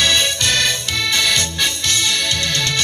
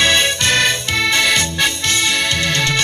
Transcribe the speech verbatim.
(no speech)